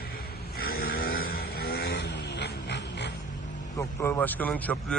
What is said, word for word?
Doktor başkanın çöplüğü